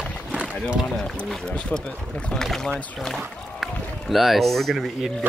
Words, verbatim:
I don't want to lose it. Just flip it. That's fine. The line's strong. Nice. Oh, we're going to be eating good.